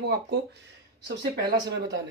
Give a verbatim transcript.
वो आपको सबसे पहला समय बता लें।